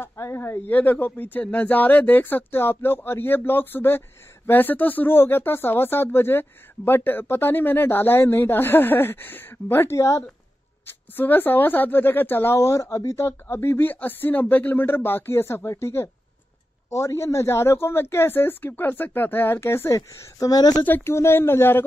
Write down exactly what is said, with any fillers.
आए है ये देखो पीछे नज़ारे देख सकते हो आप लोग। और ये ब्लॉग सुबह वैसे तो शुरू हो गया था सवा सात बजे, बट पता नहीं मैंने डाला है नहीं डाला है, बट यार सुबह सवा सात बजे का चला हुआ और अभी तक अभी भी अस्सी नब्बे किलोमीटर बाकी है सफर, ठीक है। और ये नज़ारों को मैं कैसे स्किप कर सकता था यार, कैसे, तो मैंने सोचा क्यों ना इन नज़ारों